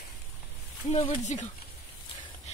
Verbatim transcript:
എന്നാ പിടിച്ചിക്കോ.